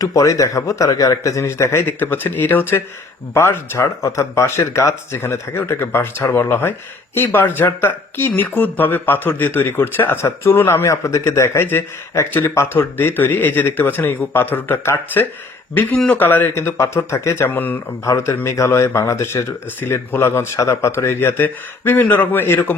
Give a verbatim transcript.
একটু পরেই দেখাবো, তার আগে আরেকটা জিনিস দেখাই। দেখতে পাচ্ছেন এটা হচ্ছে বাঁশ ঝাড়, অর্থাৎ বাঁশের গাছ যেখানে থাকে ওটাকে বাঁশ ঝাড় বলা হয়। এই বাঁশ ঝাড়টা কি নিখুঁত ভাবে পাথর দিয়ে তৈরি করছে। আচ্ছা চলুন আমি আপনাদেরকে দেখাই যে অ্যাকচুয়ালি পাথর দিয়ে তৈরি। এই যে দেখতে পাচ্ছেন এই পাথরটা কাটছে, বিভিন্ন কালারের কিন্তু পাথর থাকে, যেমন ভারতের মেঘালয়, বাংলাদেশের সিলেট, ভোলাগঞ্জ সাদা পাথর এরিয়াতে বিভিন্ন রকমের এরকম